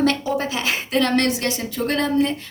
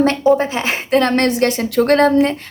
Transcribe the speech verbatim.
O B P denen mevzu gerçekten çok önemli.